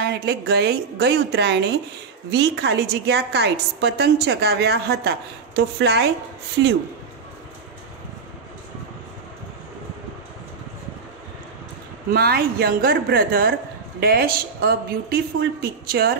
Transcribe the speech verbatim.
એટલે ગઈ ગઈ ઉત્તરાયણે વી ખાલી જગ્યા કાઇટ્સ પતંગ ચગાવ્યા હતા તો fly flew. My younger brother dash a beautiful picture